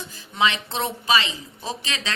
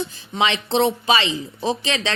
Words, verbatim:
micropyle. Okay, that